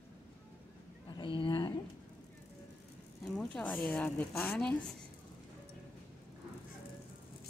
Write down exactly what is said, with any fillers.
para rellenar. Hay mucha variedad de panes.